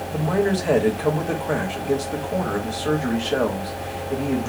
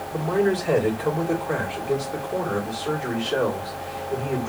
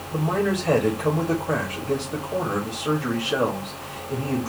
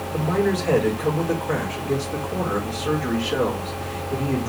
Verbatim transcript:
The miner's head had come with a crash against the corner of the surgery shelves, and he had